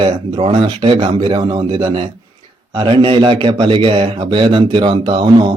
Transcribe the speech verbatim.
ದ್ರೋಣನಷ್ಟೇ ಗಾಂಭೀರ್ಯವನ್ನು ಹೊಂದಿದ್ದಾನೆ. ಅರಣ್ಯ ಇಲಾಖೆ ಪಾಲಿಗೆ ಅಭಯದಂತಿರೋ ಅಂತ ಅವನು